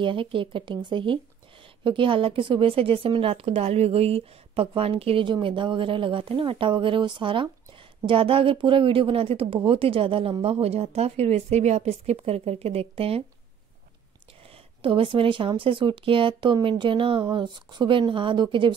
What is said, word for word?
किया है cake cutting से ही, क्योंकि हालांकि सुबह से जैसे मैंने रात को दाल भिगोई, पकवान के लिए जो मैदा वगैरह लगाते हैं ना, आटा वगैरह, वो सारा ज़्यादा अगर पूरा वीडियो बनाती तो बहुत ही ज़्यादा लंबा हो जाता, फिर वैसे भी आप स्किप कर करके देखते हैं। तो बस मैंने शाम से शूट किया है। तो मैं जो है ना सुबह नहा धो के जब